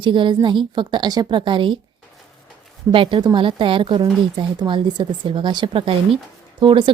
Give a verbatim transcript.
ची गरज नाही, फक्त अशा प्रकारे बॅटर तुम्हाला तयार करून घ्यायचं आहे। तुम्हाला दिसत असेल बघा, अशा प्रकारे मी थोडंसं